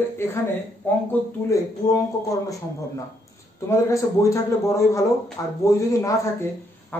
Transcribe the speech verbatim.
এখানে অঙ্ক তুলে পুরো অঙ্ক করানো সম্ভব না। তোমাদের কাছে বই থাকলে বড়ই ভালো, আর বই যদি না থাকে